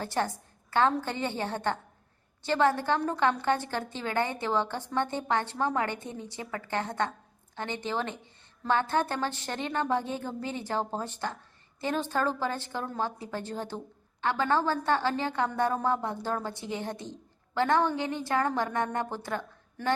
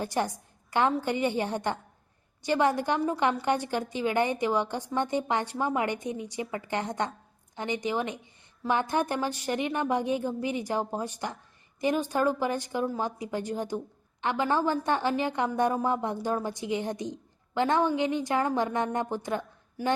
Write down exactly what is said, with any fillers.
પચાસ કામ કરી રહ્યા હતા. જે બાંધકામનું કામકાજ કરતી વેળાએ તેઓ અકસ્માતે પાંચમા માળેથી નીચે પટકાયા હતા અને તેઓને માથા તેમજ શરીરના ભાગે ગંભીર ઇજાઓ પહોંચતા તેનું સ્થળ ઉપર જ કરુણ મોત નીપજ્યું હતું. આ બનાવ બનતા અન્ય કામદારોમાં ભાગદોડ મચી ગઈ હતી. બનાવ અંગેની જાણ મરનારના પુત્ર